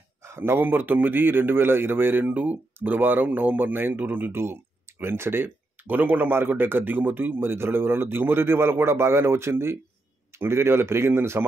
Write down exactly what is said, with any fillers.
November తొమ్మిది రెండు వేల ఇరవై రెండు బుధవారం, November nine two twenty two Wednesday. గొనకొండ market యొక్క దిగుమతి మరి ధరల వివరాలు. దిగుమతి ఇవాళ కూడా బాగానే వచ్చింది, ఎందుకంటే ఇవాళ పెరిగిందని సమాచారం.